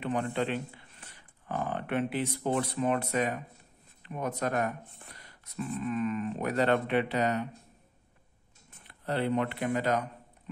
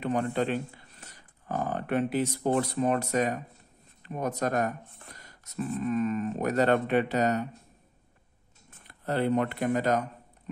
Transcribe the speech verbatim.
to monitoring, twenty sports modes है, बहुत सारा वेदर अपडेट है, रिमोट कैमरा,